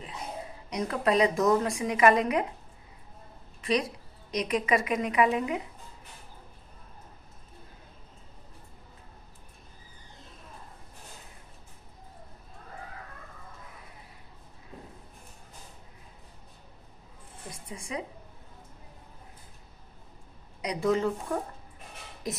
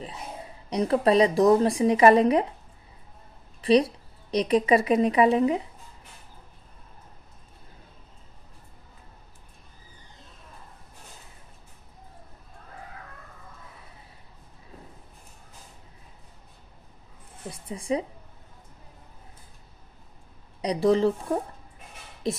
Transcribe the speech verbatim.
इनको पहले दो में से निकालेंगे, फिर एक एक करके निकालेंगे। इस तरह से दो लूप को